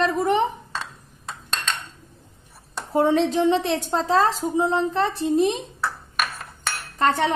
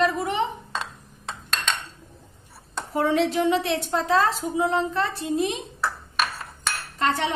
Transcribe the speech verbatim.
গুঁড়ো, ফোড়নের জন্য তেজপাতা, শুকনো লঙ্কা, চিনি, কাঁচা